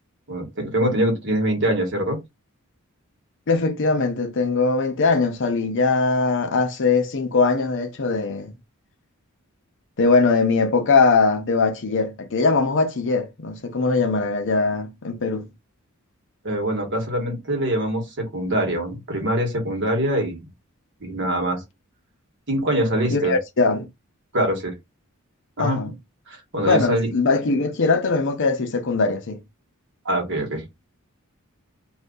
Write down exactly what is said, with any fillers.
Bueno, te- tengo entendido que tú tienes veinte años, ¿cierto? Efectivamente, tengo veinte años, salí ya hace cinco años, de hecho, de, de, bueno, de mi época de bachiller. Aquí le llamamos bachiller, no sé cómo le llamarán allá en Perú. Eh, bueno, acá solamente le llamamos secundaria, ¿no? Primaria, secundaria y, y nada más. Cinco años Y saliste, universidad. claro, sí. Ajá. Ajá. Bueno, yo Bueno, salí. aquí bachillerato es lo mismo que decir secundaria, sí. Ah, ok, ok.